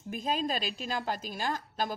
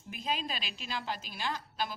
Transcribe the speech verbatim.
behind the retina பார்த்தீங்கன்னா நம்ம